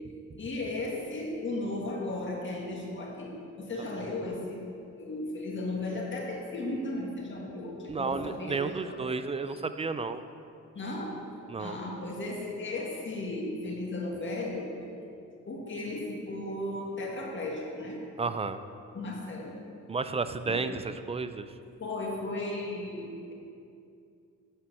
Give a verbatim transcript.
E esse, o novo agora, que ainda chegou aqui. Você já Aham. leu esse, o Feliz Ano Velho? Até tem filme também. Você já leu? Tipo, Não, não ne- sabia nenhum dos dessa? dois. Eu não sabia, não. Não? Não. Ah, pois esse, esse Feliz Ano Velho, porque ele ficou tetraplégico, né? Aham. O Marcelo. Mostra o acidente, essas coisas. Foi, foi